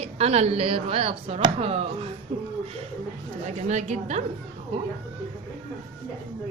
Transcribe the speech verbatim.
انا الرقاقه بصراحه تبقى جميله جدا اهو.